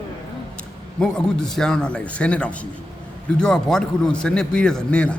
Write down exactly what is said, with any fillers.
မဟုတ်အခုဆရာတော်ကလိုက်ဆယ်နှစ်တောင်ရှိပြီလူပြောကဘွားတစ်ခုလုံးဆယ်နှစ်ပြီးတယ်ဆိုနင်းလာ